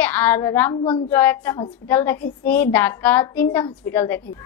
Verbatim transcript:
আর রামগঞ্জ একটা হসপিটাল দেখাইছি, ঢাকা তিনটা হসপিটাল দেখাইছি।